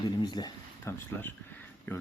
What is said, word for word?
modelimizle tanıştılar.